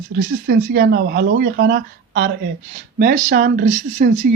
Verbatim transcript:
resistance-gana waxaa loogu yaqaanaa R A meeshan resistance